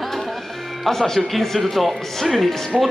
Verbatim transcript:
朝出勤するとすぐにスポーツ